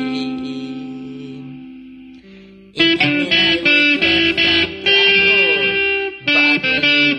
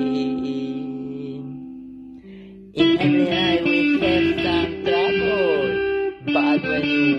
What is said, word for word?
In every night we slept some trouble, but when you